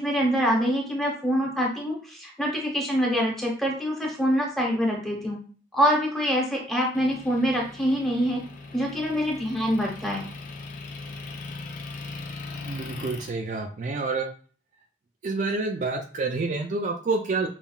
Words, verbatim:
मेरे अंदर आ गई है कि मैं फ़ोन उठाती हूँ, नोटिफ़िकेशन वगैरह चेक करती हूँ, फिर फ़ोन ना साइड में रख देती हूँ। और भी कोई ऐसे ऐप मैंने फ़ोन में रखे ही नहीं हैं, जो कि ना मेरे ध्यान भटकाएँ। बिल्कुल सही कहा आपने और इस बारे में बात कर ही रहे हैं तो आपको क्या